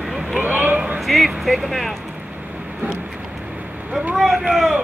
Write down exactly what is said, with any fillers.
Chief, take him out. Camarado!